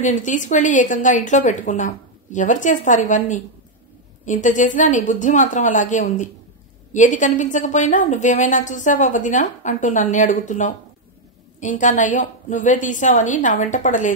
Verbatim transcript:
నేను తీసుకువెళ్లి ఏకంగా ఇంట్లో పెట్టుకున్నావు. ఎవరు చేస్తారు ఇవన్నీ? ఇంత చేసినా నీ బుద్ధి మాత్రం అలాగే ఉంది. ఏది కనిపించకపోయినా నువ్వేమైనా చూసావా వదినా అంటూ నన్నే అడుగుతున్నావు. ఇంకా నయ్యం, నువ్వే తీసావని నా వెంట పడలేదు.